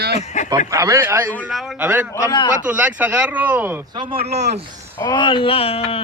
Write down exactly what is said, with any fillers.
A ver, ay, hola, hola, a ver, hola. ¿Cuántos likes agarro? Somos los... Hola.